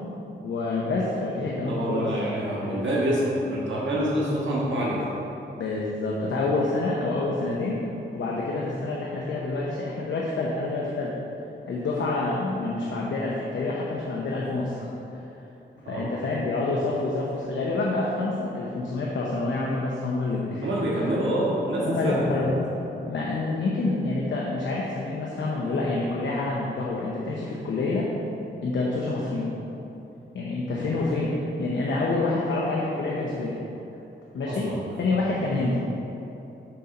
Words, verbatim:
وبس فبتضايق قوي من اه، النص. يعني الباب يسقط، انت عارفين نسبة السقوط عندكم عالية. بالظبط، في اول سنه او اول سنتين، وبعد كده في السنه اللي احنا فيها دلوقتي، عشان احنا دلوقتي في تالتة، انا دلوقتي في تالتة، الدفعه ما مش معديه ال ألفين تقريبا، حتى مش معديه ال ألف ونص. فانت اه، فاهم، بيقعدوا يصفوا يصفوا غالبا بقى في خمسه ال خمسمية بتوع ثانويه عامه، بس هم اللي هما اللي بيكملوا، اه نفس هم اللي السنة. بيحضروا. ما يمكن يعني انت مش عارف صدقني الناس فاهمه ولا لا، يعني الكليه عالم متدهور، انت بتمشي في الكليه انت ما بتشوفش مصريين، يعني انت فين وفين. يعني انا اول واحد اتعرف عليه في الكليه كان سوري، ماشي، اصلا. تاني واحد كان هندي،